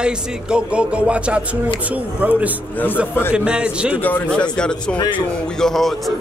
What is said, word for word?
Hey, see, go, go, go watch our two and two, bro. This, yeah, he's a fucking mad genius. The Golden Chef's got a two and two, and we go hard too.